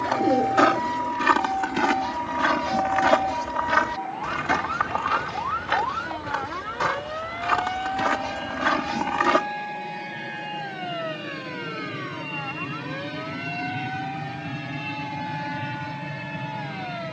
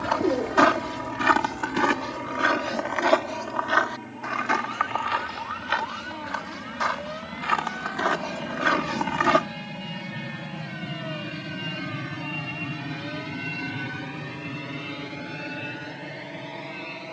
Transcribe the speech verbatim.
(no speech)